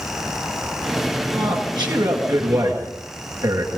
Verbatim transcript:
Oh, cheer up, good wife, Eric.